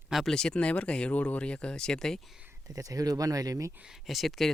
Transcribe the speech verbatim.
आपलं शेत नाही बरं का, हे रोडवर एक शेत आहे, तर त्याचा व्हिडिओ बनवायला मी ह्या शेतकरी